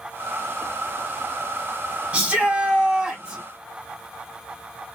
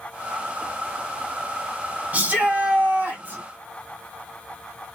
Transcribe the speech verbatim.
Shit!